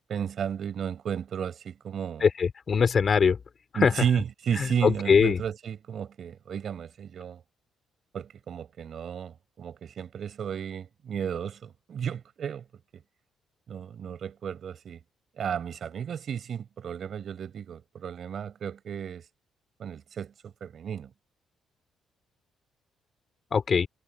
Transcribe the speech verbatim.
pensando y no encuentro así como Eje, un escenario. Mm, sí, sí, sí, no Okey. encuentro así como que, óigame, si yo porque como que no, como que siempre soy miedoso, yo creo, porque no no recuerdo así. A mis amigos sí, sin problema, yo les digo, el problema creo que es con el sexo femenino. Okey.